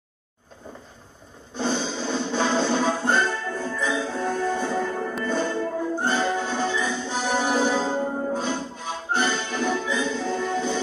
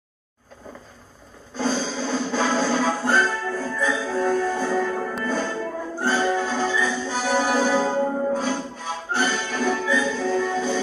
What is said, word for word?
(no speech)